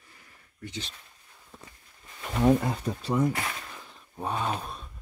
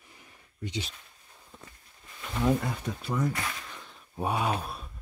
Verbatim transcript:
We just plant after plant. Wow.